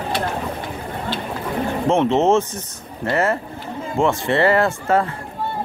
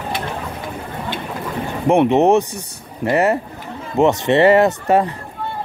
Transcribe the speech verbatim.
Bom doces, né? Boas festas.